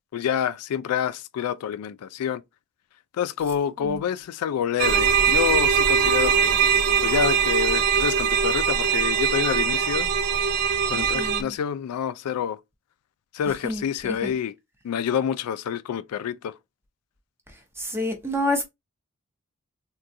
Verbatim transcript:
pues ya siempre has cuidado tu alimentación. Entonces, como, como Sí. ves, es algo leve. Yo sí considero que, pues ya que crees con tu perrita, porque yo también al inicio, cuando entré al Sí. gimnasio, no, cero, cero ejercicio ahí. Me ayudó mucho a salir con mi perrito. Sí, no, es